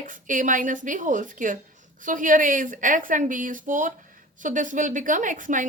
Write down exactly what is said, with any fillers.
x a minus b whole square. So here a is x and b is four. So this will become x minus